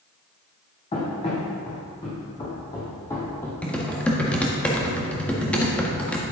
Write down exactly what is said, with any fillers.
(no speech)